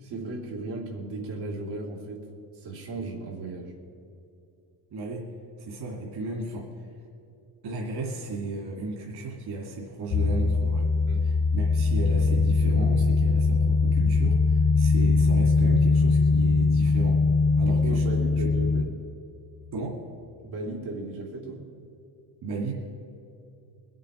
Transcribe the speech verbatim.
C'est vrai que rien qu'un décalage horaire, en fait, ça change un voyage. Ouais, c'est ça. Et puis même, enfin, la Grèce, c'est euh, une culture qui est assez proche de la nôtre, en vrai. Même si elle a ses différences et qu'elle a sa propre culture, c'est, ça reste quand même quelque chose qui est différent. Alors que Toi, je, Bali, t'as tu- déjà fait? comment? Bali, t'avais déjà fait, toi? Bali?